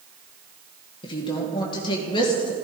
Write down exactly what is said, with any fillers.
If you don't want to take risks